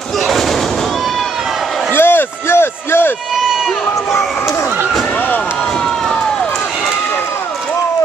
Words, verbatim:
Yes, yes, yes.